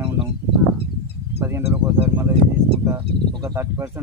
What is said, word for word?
ఉన్నాం. పదిహేను రోజులకు ఒకసారి మళ్ళీ తీసుకుంటా ఒక థర్టీ పర్సెంట్